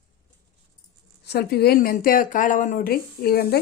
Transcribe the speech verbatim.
ಸ್ವಲ್ಪ ಇವೇನು ಮೆಂತ್ಯ ಕಾಳವ ನೋಡ್ರಿ, ಇವಂದ್ರೆ